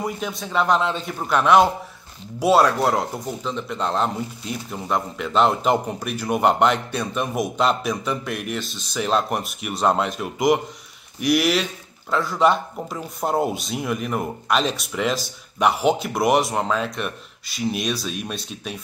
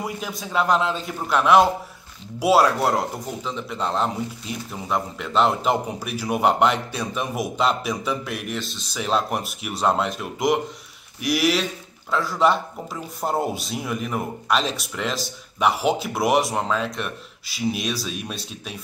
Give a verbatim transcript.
Muito tempo sem gravar nada aqui pro canal. Bora agora, ó. Tô voltando a pedalar. Muito tempo que eu não dava um pedal e tal. Comprei de novo a bike, tentando voltar, tentando perder esses sei lá quantos quilos a mais que eu tô. E para ajudar, comprei um farolzinho ali no AliExpress da Rock Bros, uma marca chinesa aí, mas que tem